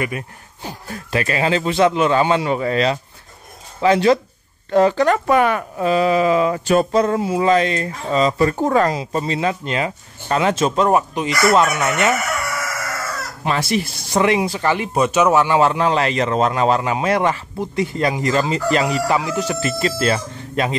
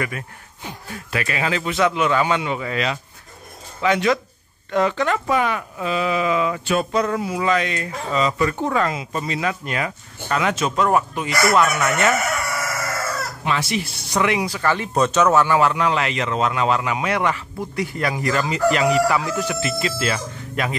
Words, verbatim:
Ini dagangannya pusat lur, aman pokoknya ya. Lanjut, eh, kenapa eh, Jopper mulai eh, berkurang peminatnya? Karena Jopper waktu itu warnanya masih sering sekali bocor warna-warna layer, warna-warna merah, putih, yang hitam, yang hitam itu sedikit ya. Yang